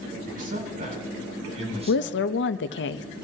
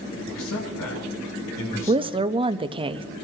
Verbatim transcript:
Whistler won the case.